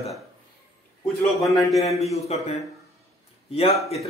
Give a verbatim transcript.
कुछ लोग one ninety nine भी यूज करते हैं या इतना